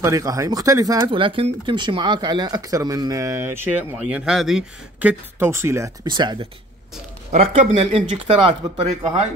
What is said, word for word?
الطريقة هاي مختلفات ولكن تمشي معاك على أكثر من شيء معين. هذه كت توصيلات بيساعدك. ركبنا الانجكترات بالطريقة هاي.